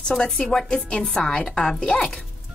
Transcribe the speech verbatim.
So let's see what is inside of the egg.